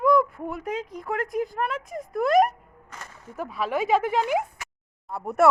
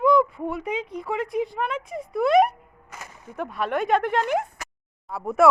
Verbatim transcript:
ও ফুল থেকে কি করে চিপস বানাচ্ছিস তুই? তুই তো ভালোই জাদু জানিস। বাবু তো